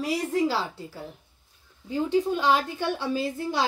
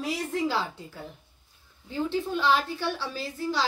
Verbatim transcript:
Amazing article. Beautiful article, amazing article.